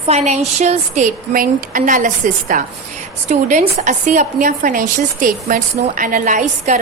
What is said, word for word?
Financial statement analysis ਦਾ। Students ਅਸੀਂ ਆਪਣੀਆਂ financial statements ਨੂੰ ਐਨਾਲਾਈਜ਼ ਕਰ